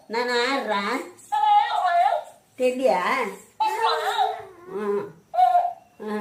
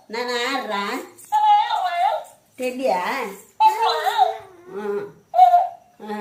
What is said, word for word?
நான் ஆடுறா தெரியா?